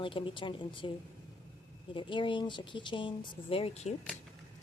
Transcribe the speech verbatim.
It can be turned into either earrings or keychains. Very cute.